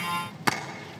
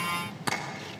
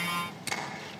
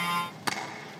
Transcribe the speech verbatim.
(no speech)